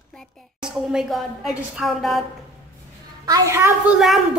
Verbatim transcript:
Right there. Oh my god, I just found out I have a Lambo.